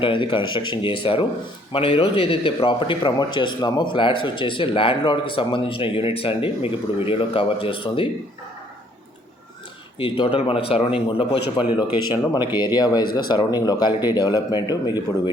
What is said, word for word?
అనేది కన్స్ట్రక్షన్ చేశారు. మనం ఈరోజు ఏదైతే ప్రాపర్టీ ప్రమోట్ చేస్తున్నామో ఫ్లాట్స్ వచ్చేసి ల్యాండ్ లార్డ్కి సంబంధించిన యూనిట్స్ అండి. మీకు ఇప్పుడు వీడియోలో కవర్ చేస్తుంది. ఈ టోటల్ మనకు సరౌండింగ్ గుండ్లపోచపల్లి లొకేషన్లో మనకి ఏరియా వైజ్గా సరౌండింగ్ లొకాలిటీ డెవలప్మెంట్ మీకు ఇప్పుడు